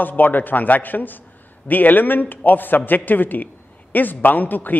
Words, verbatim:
cross-border transactions, the element of subjectivity is bound to creep